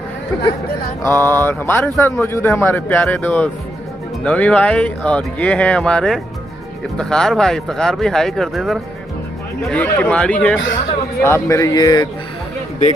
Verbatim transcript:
और हमारे साथ मौजूद है हमारे प्यारे दोस्त नवी भाई, और ये हैं हमारे इफ्तिखार भाई। इफ्तिखार भाई हाई करते हैं सर। ये किमाड़ी है, आप मेरे ये